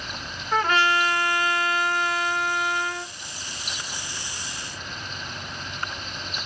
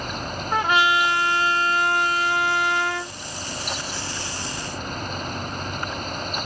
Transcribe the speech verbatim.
(no speech)